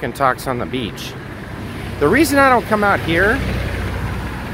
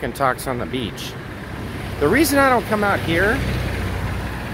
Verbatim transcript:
and talks on the beach. The reason I don't come out here